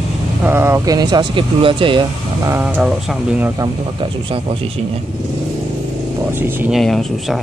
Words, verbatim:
Uh, oke, ini saya skip dulu aja ya, karena kalau sambil ngerekam tuh agak susah posisinya posisinya yang susah.